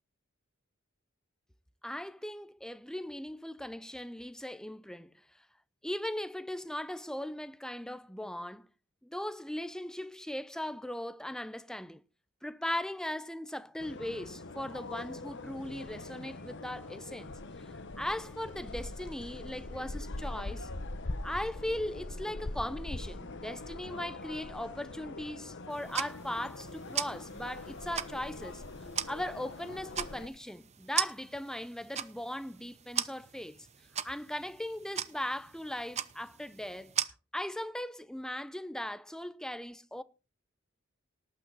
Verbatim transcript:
I think every meaningful connection leaves a imprint. Even if it is not a soulmate kind of bond, those relationships shapes our growth and understanding, preparing us in subtle ways for the ones who truly resonate with our essence. As for the destiny, like versus choice, I feel it's like a combination. Destiny might create opportunities for our paths to cross, but it's our choices, our openness to connection, that determine whether bond deepens or fades. And connecting this back to life after death, I sometimes imagine that soul carries all